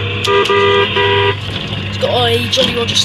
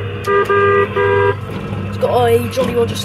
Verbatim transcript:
It's got a Jolly Roger